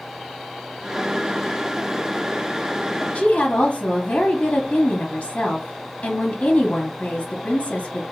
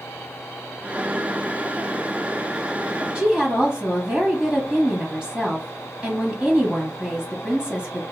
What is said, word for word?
She had also a very good opinion of herself, and when anyone praised the princess with